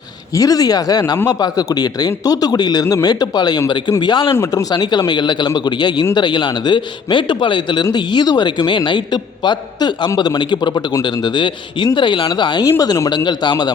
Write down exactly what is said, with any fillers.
இறுதியாக நம்ம பார்க்கக்கூடிய ட்ரெயின் தூத்துக்குடியிலிருந்து மேட்டுப்பாளையம் வரைக்கும் வியாழன் மற்றும் சனிக்கிழமைகளில் கிளம்பக்கூடிய இந்த ரயிலானது மேட்டுப்பாளையத்திலிருந்து இது வரைக்குமே நைட்டு பத்து ஐம்பது மணிக்கு புறப்பட்டு கொண்டிருந்தது. இந்த ரயிலானது ஐம்பது நிமிடங்கள் தாமதம்